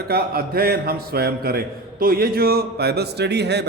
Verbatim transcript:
का अध्ययन हम स्वयं करें। तो ये जो बाइबल स्टडी है